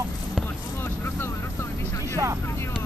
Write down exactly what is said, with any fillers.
Pomóż, pomóż, rozstałuj, rozstałuj, Misza, nie, nie.